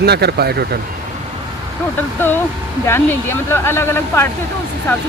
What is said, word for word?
कितना कर पाए टोटल? टोटल तो ध्यान नहीं दिया, मतलब अलग अलग पार्ट थे तो उस हिसाब से